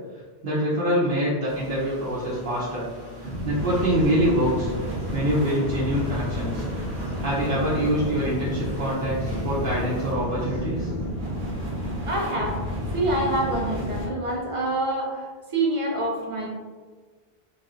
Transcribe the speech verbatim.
That referral made the interview process faster. Networking really works when you build genuine connections. Have you ever used your internship contacts for guidance or opportunities? I have. See, I have one example. Once a senior of my